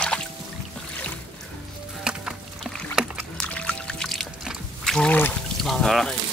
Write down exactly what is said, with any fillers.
Oh, banget.